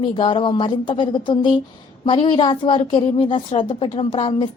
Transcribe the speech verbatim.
మీ గౌరవం మరింత పెరుగుతుంది మరియు ఈ రాశి వారు కెరీర్ మీద శ్రద్ధ పెట్టడం ప్రారంభిస్తారు.